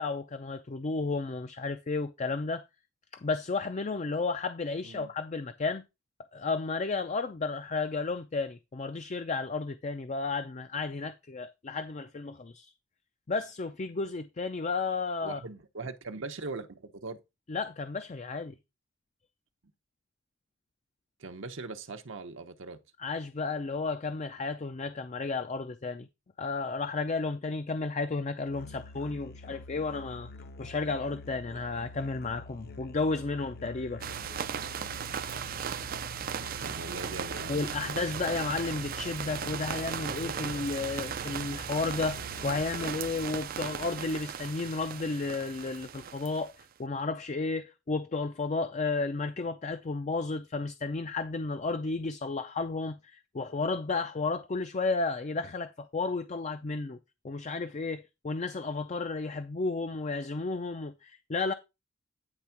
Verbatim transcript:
وكانوا هيطردوهم ومش عارف إيه والكلام ده، بس واحد منهم اللي هو حَب العيشة إمم. وحَب المكان، أمّا رجع الأرض راح راجع لهم تاني، وما رضيش يرجع الأرض تاني بقى قعد م قعد هناك لحد ما الفيلم خلص. بس وفي الجزء التاني بقى واحد واحد كان بشري والّا كان أفاتار؟ لأ، كان بشري عادي. كان بشري بس عاش مع الأفاتارات. عاش بقى اللي هو كمّل حياته هناك أمّا رجع الأرض تاني، آآ راح راجع لهم تاني يكمّل حياته هناك قال لهم سامحوني ومش عارف إيه، وأنا ما مش هارجع الأرض تاني، أنا هاكمّل معاكم، واتجوّز منهم تقريبًا. والأحداث بقى يا معلم بتشدّك، وده هيعمل إيه في ال في الحوار ده، وهيعمل إيه، وبتوع الأرض اللي مستنيين رَد ال ال اللي في الفضاء وما أعرفش إيه، وبتوع الفضاء المركبة بتاعتهم باظت، فمستنيين حد من الأرض ييجي يصلّحها لهم، وحوارات بقى حوارات كل شوية يدخّلك في حوار ويطلّعك منّه، ومش عارف إيه، والناس الأفاتار يحبوهم ويعزموهم و لا، لأ.